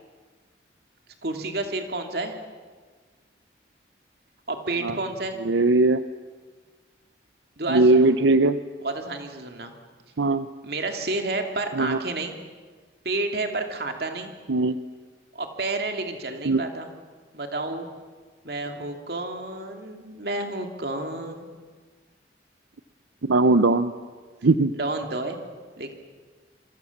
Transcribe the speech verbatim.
कुर्सी का शेप कौन सा है और पेट हाँ, कौन सा है? ये भी है, ये भी ठीक है। बहुत आसानी से सुनना। हाँ। मेरा सिर है पर हाँ। आंखें नहीं, पेट है पर खाता नहीं, और पैर है लेकिन चल नहीं पाता। बताओ मैं हूँ कौन? मैं हूँ कौन? मैं हूँ डॉन। डॉन तो है लेकिन